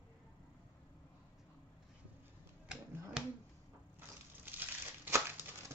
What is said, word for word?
Getting home.